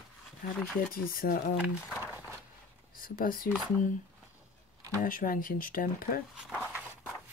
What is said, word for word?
habe ich hier diese ähm, super süßen Meerschweinchenstempel.